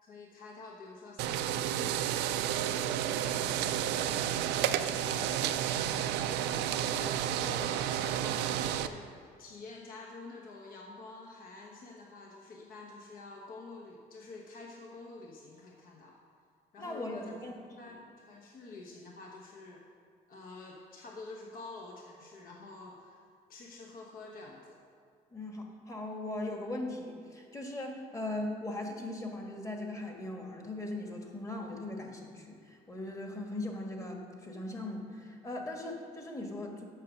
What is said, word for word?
可以开到比如说体验加州那种阳光海岸线的话，就是一般就是要公路旅，就是开车公路旅行可以看到。然后那我有个一般城市旅行的话，就是呃差不多就是高楼城市，然后吃吃喝喝这样子。嗯，好好，我有个问题，就是呃，我还是挺喜欢就是在这个海边玩儿的，特别是你说冲浪，我就特别感兴趣，我就很很喜欢这个水上项目。呃，但是就是你说